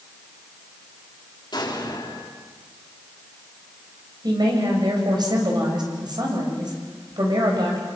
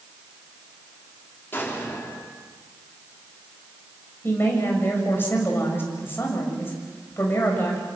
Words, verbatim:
He may have therefore symbolized the sunrays, for Merodach